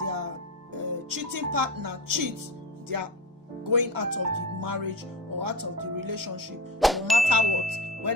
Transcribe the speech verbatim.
their uh, cheating partner cheats, they are going out of the marriage or out of the relationship, no matter what.